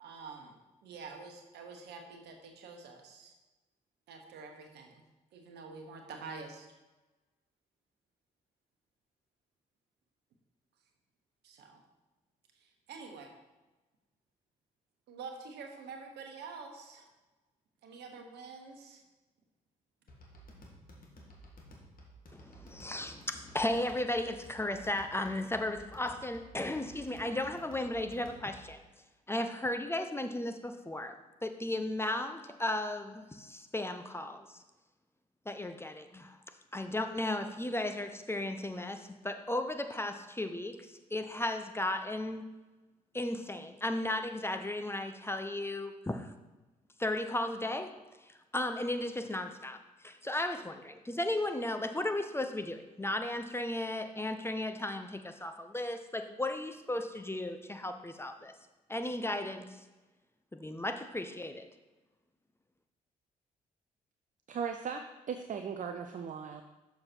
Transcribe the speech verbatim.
Um, yeah, I was I was happy that they chose us after everything, even though we weren't the highest. So, anyway, love to hear from everybody else. Any other wins? Hey everybody, it's Carissa, um, in the suburbs of Austin. Excuse me, I don't have a win, but I do have a question. And I've heard you guys mention this before, but the amount of spam calls that you're getting, I don't know if you guys are experiencing this, but over the past two weeks, it has gotten insane. I'm not exaggerating when I tell you thirty calls a day, um, and it is just nonstop. So I was wondering, does anyone know, like, what are we supposed to be doing? Not answering it, answering it, telling them to take us off a list? Like, what are you supposed to do to help resolve this? Any guidance would be much appreciated. Carissa, it's Megan Gardner from Lisle.